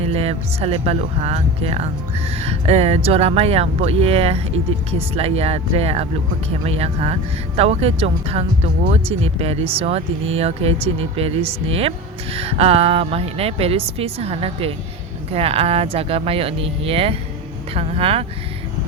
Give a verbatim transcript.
le sale baluhang ke ang jorama yang bo ye edit kisla ya dre ablu ko khema yang ha tawa ke chongthang tungo chini Paris so tini ke chini Paris ne a mahine Paris fish hana ke ke a jaga mayo ni ye thang ha